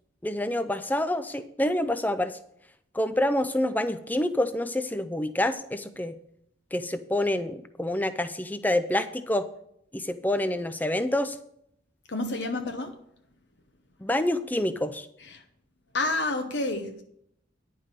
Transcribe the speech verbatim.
Desde el año pasado, sí, desde el año pasado me parece. Compramos unos baños químicos, no sé si los ubicás, esos que, que se ponen como una casillita de plástico y se ponen en los eventos. ¿Cómo se llama, perdón? Baños químicos. Ah, ok.